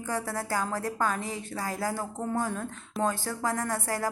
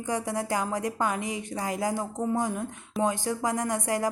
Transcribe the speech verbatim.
करताना त्यामध्ये पाणी राहायला नको म्हणून मॉइश्चरपणा नसायला